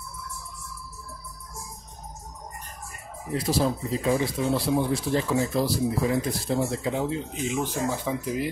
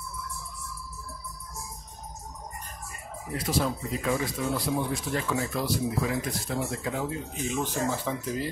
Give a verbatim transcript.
Estos amplificadores también los hemos visto ya conectados en diferentes sistemas de car audio y lucen bastante bien.